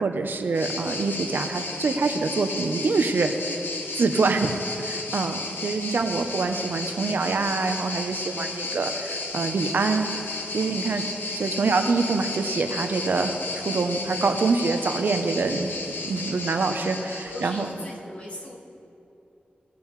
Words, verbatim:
或者是呃艺术家，他最开始的作品一定是自传。嗯，其实像我不管喜欢琼瑶呀，然后还是喜欢这个呃李安，其实你看这琼瑶第一部嘛，就写他这个初中还高中学早恋这个男老师，然后。